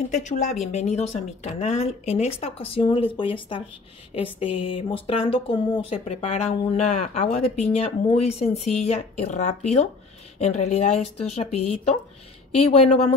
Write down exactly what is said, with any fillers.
Gente chula, bienvenidos a mi canal. En esta ocasión les voy a estar este, mostrando cómo se prepara una agua de piña muy sencilla y rápido. En realidad esto es rapidito. Y bueno, vamos